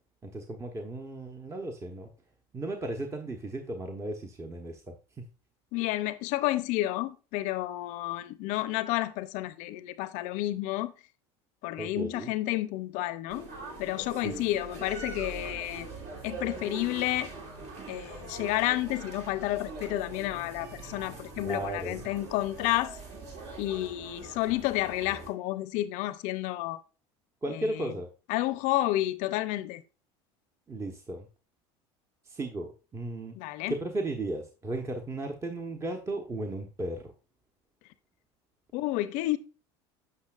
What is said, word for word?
Entonces como que mm, no lo sé, ¿no? No me parece tan difícil tomar una decisión en esta. Bien, me- yo coincido, pero no, no a todas las personas le, le pasa lo mismo, porque Ok, hay mucha gente impuntual, ¿no? Pero yo sí, coincido, me parece que es preferible eh, llegar antes y no faltar el respeto también a la persona, por ejemplo, con la que claro, te encontrás y solito te arreglás, como vos decís, ¿no? Haciendo cualquier eh, cosa. algún hobby, totalmente. Listo. Sigo. Mm, ¿qué Dale. preferirías? ¿Reencarnarte en un gato o en un perro? Uy, qué difícil.